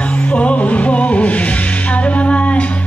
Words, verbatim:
Oh, oh, out of my mind.